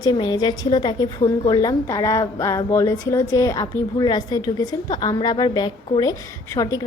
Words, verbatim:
যে ম্যানেজার ছিল তাকে ফোন করলাম, তারা বলেছিল যে আপনি ভুল রাস্তায় ঢুকেছেন। তো আমরা আবার ব্যাক করে সঠিক